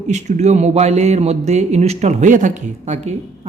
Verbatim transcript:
studio মোবাইলের মধ্যে install হয়ে থাকে তাকে